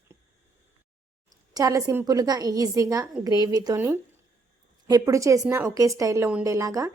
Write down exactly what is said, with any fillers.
చాలా సింపుల్గా ఈజీగా గ్రేవీతోని ఎప్పుడు చేసినా ఒకే స్టైల్లో ఉండేలాగా